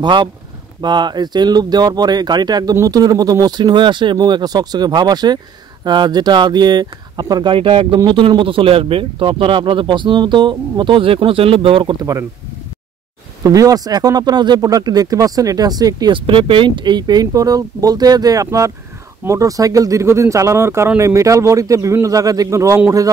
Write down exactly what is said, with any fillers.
ভাব বা এই চেইন লুপ দেওয়ার পরে গাড়িটা একদম নতুনের মতো মসৃণ হয়ে আসে এবং একটা চকচকে ভাব আসে, যেটা দিয়ে আপনার গাড়িটা একদম নতুনের মতো চলে আসবে। তো আপনারা আপনাদের পছন্দ মতো মতো যে কোনো চেইন লুপ ব্যবহার করতে পারেন। তো ভিউয়ার্স, এখন আপনারা যে প্রোডাক্টটি দেখতে পাচ্ছেন এটা হচ্ছে একটি স্প্রে পেইন্ট। এই পেইন্ট বলতে যে আপনার মোটরসাইকেল দীর্ঘদিন চালানোর কারণে মেটাল বডিতে বিভিন্ন জায়গায় দেখবেন রং উঠে যাচ্ছে।